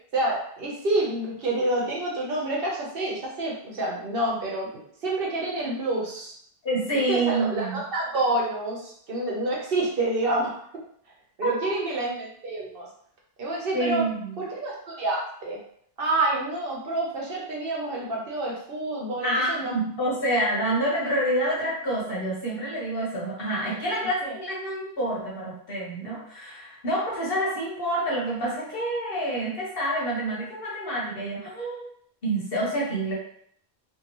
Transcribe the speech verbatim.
O sea, y sí, querido, tengo tu nombre acá, ya sé, ya sé, o sea, no, pero siempre quieren el plus. Eh, ¿Viste esa no- la Sí, nota bonus, que n- no existe, digamos, pero quieren que la inventemos. Y vos decís, pero ¿por qué sí. no estudiaste? Ay, no, profe, ayer teníamos el partido de fútbol, entonces Ah, no. o sea, dándole prioridad a otras cosas, yo siempre le digo eso. Ajá, es que la clase de Sí, inglés no importa para usted, ¿no? No, profesora, sí importa, lo que pasa es que usted sabe, matemática es matemática. Y yo, "Ah, ¿en se- o sea, que inglés